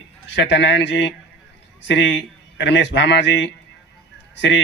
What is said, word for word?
Satyanarayan जी, Shri Ramesh Bhama जी, Shri